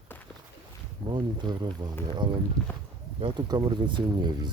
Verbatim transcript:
monitorowanie, ale ja tu kamer więcej nie widzę.